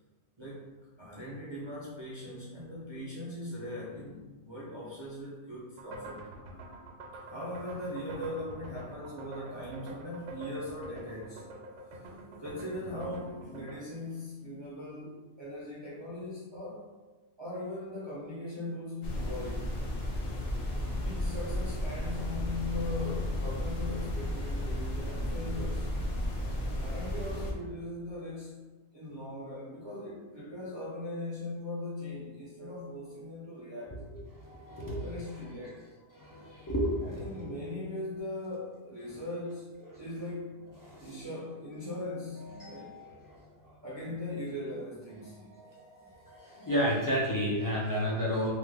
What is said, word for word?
Like R and D demands patience, and the patience is rare in world obsessed with quick profit. However, the real development happens over the time, sometimes years or decades. Consider how medicines, renewable energy technologies, or, or even the communication tools will evolve. Each success stands on the thousands of experimental revision and failures. R and D also reduces the risk in long run because it prepares organization for the change instead of forcing them to react when it's too late. And in many ways, the research is like insur- insurance, right, against the irrelevant things. Yeah, exactly. And another